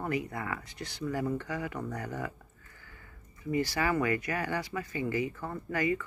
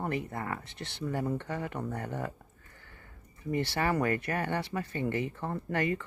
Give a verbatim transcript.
Can't eat that. It's just some lemon curd on there, look. From your sandwich, yeah, that's my finger. You can't, no, you can't.